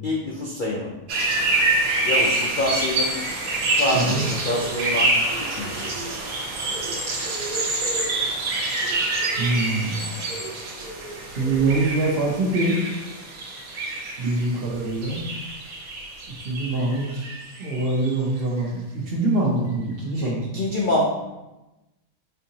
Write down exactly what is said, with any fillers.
İlk nüfus sayımı. Yavuz Sultan Selim'in Fatih Sultan Süleyman Yavuz ve Fatih Bey bildiğim kadarıyla üçüncü Mahmut olabilir o zaman. Üçüncü Mahmut mu? İkinci Mahmut. İkinci Mahmut.